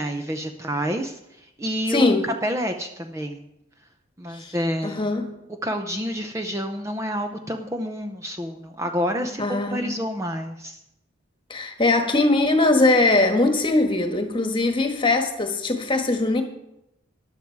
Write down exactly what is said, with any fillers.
e vegetais e Sim. o capelete também. Mas é, uhum. o caldinho de feijão não é algo tão comum no sul. Não. Agora se Ah. popularizou mais. É, aqui em Minas é muito servido, inclusive em festas, tipo festa junina.